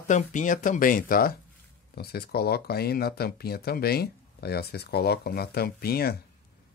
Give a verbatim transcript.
tampinha também, tá? Então, vocês colocam aí na tampinha também. Aí, ó, vocês colocam na tampinha